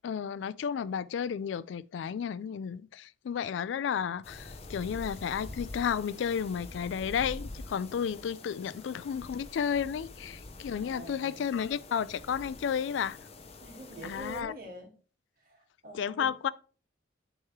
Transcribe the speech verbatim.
Ờ, nói chung là bà chơi được nhiều thể cái nhỉ, nhìn như vậy là rất là kiểu như là phải i kiu cao mới chơi được mấy cái đấy đấy, chứ còn tôi tôi tự nhận tôi không không biết chơi luôn ấy, kiểu như là tôi hay chơi mấy cái trò trẻ con hay chơi ấy bà. À, chém hoa quả.